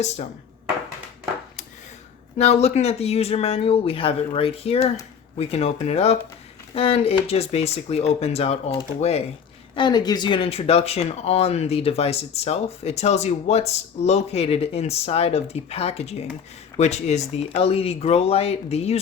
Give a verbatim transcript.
system. Now looking at the user manual, we have it right here. We can open it up and it just basically opens out all the way. And it gives you an introduction on the device itself. It tells you what's located inside of the packaging, which is the L E D grow light, the user